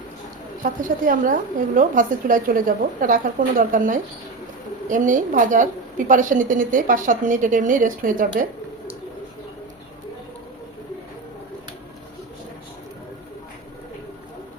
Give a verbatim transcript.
সাথে সাথে আমরা এগুলো ভাতের চুলায় চলে যাব, এটা রাখার কোনো দরকার নাই। এমনি ভাজার প্রিপারেশন নিতে নিতে পাঁচ সাত মিনিট এটা এমনি রেস্ট হয়ে যাবে।